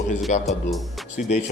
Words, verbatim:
resgatador. Se deite